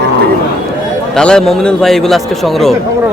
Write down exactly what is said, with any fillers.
তাহলে মমিনুল ভাই এগুলো আজকে সংগ্রহ।